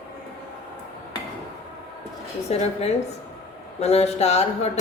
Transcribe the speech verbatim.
చూసారా ఫ్రెండ్స్, మన star hotel